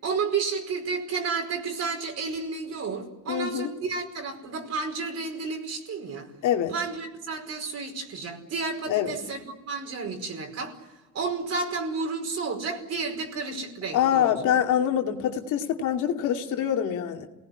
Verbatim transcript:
Onu bir şekilde kenarda güzelce elinle yoğur. Ondan Hı-hı. sonra diğer tarafta da pancarı rendelemiştin ya. Evet. Pancarın zaten suyu çıkacak. Diğer patatesleri evet. o pancarın içine kat. Onun zaten morumsu olacak. Diğeri de karışık renkli Aa, olacak. Ben anlamadım. Patatesle pancarı karıştırıyorum yani.